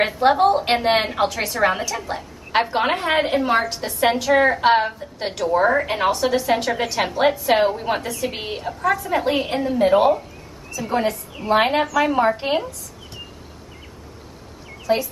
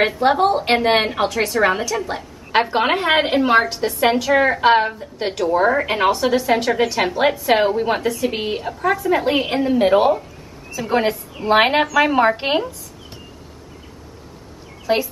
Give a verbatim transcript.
earth level, and then I'll trace around the template. I've gone ahead and marked the center of the door and also the center of the template, so we want this to be approximately in the middle. So I'm going to line up my markings, place